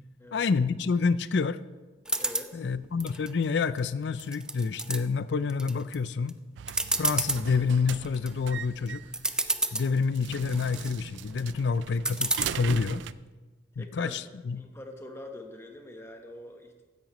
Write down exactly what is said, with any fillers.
Aynen bir çılgın çıkıyor. Evet. E, ondan sonra dünyayı arkasından sürüklüyor. İşte Napolyon'a da bakıyorsun. Fransız devriminin sözde doğurduğu çocuk. Devrimin ilkelerine aykırı bir şekilde bütün Avrupa'yı katıp kavuruyor. E, kaç İmparatorluğa döndürüyor değil mi? Yani o